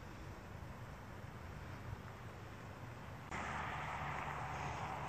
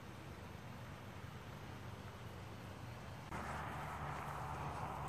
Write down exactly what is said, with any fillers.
(no speech)